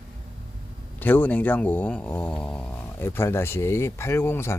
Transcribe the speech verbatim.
대우 냉장고 어, 에프알 에이 팔공삼